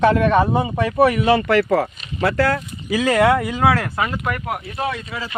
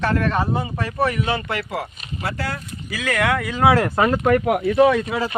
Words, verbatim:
ಕಾಲುವೆಗೆ ಅಲ್ಲೊಂದು ಪೈಪು ಇಲ್ಲೊಂದು ಪೈಪು ಮತ್ತೆ ಇಲ್ಲಿ ಇಲ್ಲಿ ನೋಡಿ ಸಣ್ಣದ ಪೈಪು ಇದು ಈ ಕಡೆ